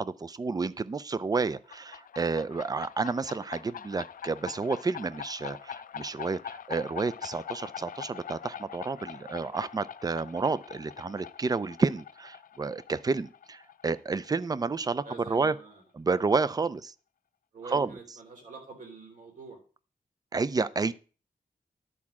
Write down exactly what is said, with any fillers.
الفصول ويمكن نُص الرواية. آآ ع أنا مثلًا هاجيب لك بس هو فيلم مش مش رواية، آآ رواية تسعتاشر، تسعتاشر بتاعة أحمد عرابي ال آآ أحمد مراد اللي اتعملت كيرة والجن وكفيلم. آآ الفيلم ما لوش علاقة بالرواية آآ بالرواية خالص، رواية كانت ما خالص. لهاش علاقة بالموضوع. هي هي